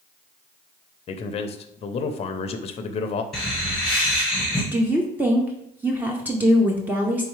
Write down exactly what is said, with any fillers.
They convinced the little farmers it was for the good of all. Do you think you have to do with Galli's